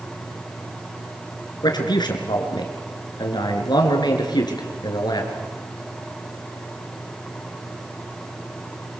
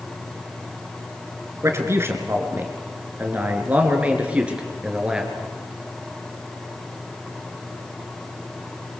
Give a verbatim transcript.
Retribution followed me, and I long remained a fugitive in the land.